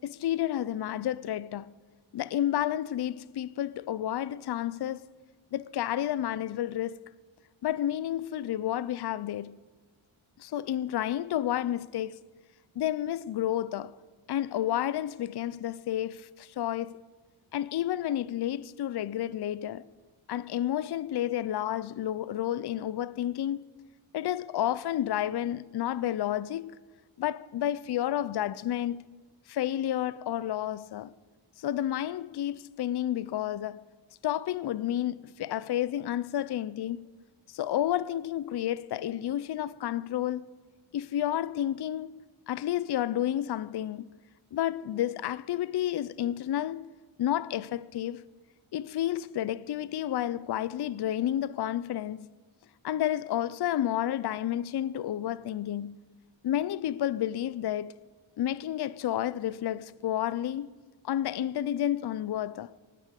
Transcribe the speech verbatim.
is treated as a major threat. The imbalance leads people to avoid the chances that carry the manageable risk but meaningful reward we have there. So, in trying to avoid mistakes, they miss growth, uh, and avoidance becomes the safe choice. And even when it leads to regret later, an emotion plays a large lo- role in overthinking. It is often driven not by logic but by fear of judgment, failure, or loss. uh. So, the mind keeps spinning because uh, stopping would mean fa- uh, facing uncertainty. So, overthinking creates the illusion of control. If you are thinking, at least you are doing something. But this activity is internal, not effective. It feels productivity while quietly draining the confidence. And there is also a moral dimension to overthinking. Many people believe that making a choice reflects poorly on the intelligence on worth.